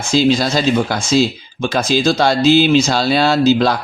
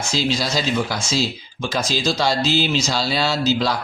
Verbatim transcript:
Misalnya saya di Bekasi. Bekasi itu tadi misalnya di belakang